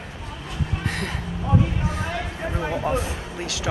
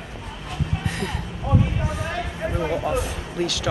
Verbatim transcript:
A little off-leash dog.